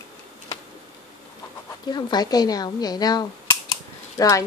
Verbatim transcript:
chứ không phải cây nào cũng vậy đâu. Rồi